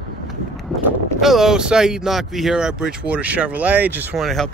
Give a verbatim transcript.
Hello, Saeed Naqvi here at Bridgewater Chevrolet. Just want to help